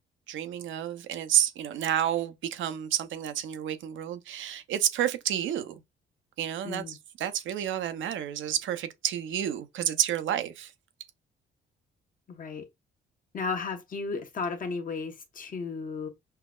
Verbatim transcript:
dreaming of and it's, you know, now become something that's in your waking world, it's perfect to you, you know, and that's Mhm. that's really all that matters is perfect to you because it's your life. Right. Now, have you thought of any ways to